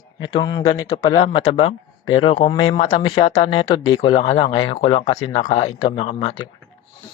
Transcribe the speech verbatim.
Itong ganito pala, matabang. Pero kung may matamis yata nito, di ko lang alam. Ngayon ko lang kasi nakain to mga matik.